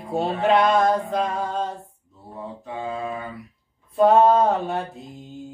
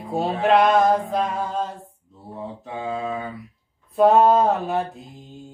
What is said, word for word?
com brasas no altar. Fala de